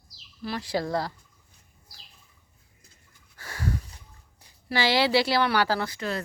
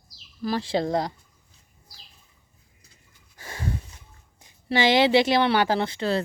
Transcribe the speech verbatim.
মাশাআল্লাহ। না, এ দেখলে আমার মাথা নষ্ট হয়ে